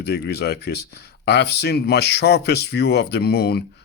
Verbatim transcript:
degrees eyepiece. I have seen my sharpest view of the moon